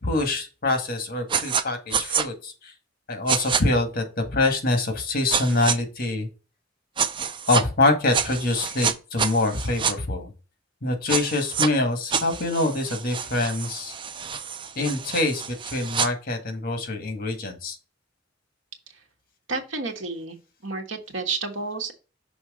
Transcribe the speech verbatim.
push processed or pre-packaged fruits. I also feel that the freshness of seasonality of market produce lead to more flavorful, nutritious meals. Have you noticed a difference in taste between market and grocery ingredients? Definitely, market vegetables